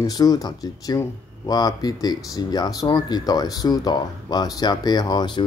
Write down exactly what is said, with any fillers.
耶稣头一章，我必定是耶稣基督的使徒，我写俾予